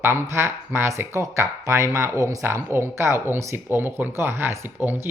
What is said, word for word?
ปั๊มพระมาเสร็จก็กลับไปมาองค์สามองค์เก้าองค์สิบองค์บางคนก็ห้าสิบองค์